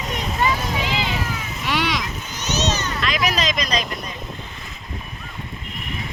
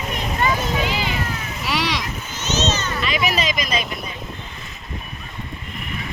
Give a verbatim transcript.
అయిపోయింది అయిపోయింది అయిపోయింది